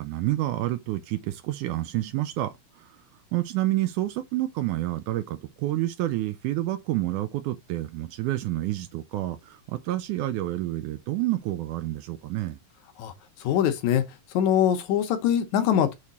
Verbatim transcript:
波があると聞いて少し安心しました。あのちなみに創作仲間や誰かと交流したり、フィードバックをもらうことって、モチベーションの維持とか、新しいアイデアを得る上でどんな効果があるんでしょうかね。あ、そうですね。その創作仲間